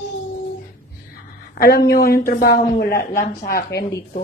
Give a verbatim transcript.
Alam nyo, yung trabaho wala lang sa akin dito.